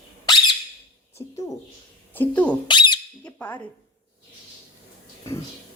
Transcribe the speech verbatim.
சித்து சித்து இங்கே பாரு.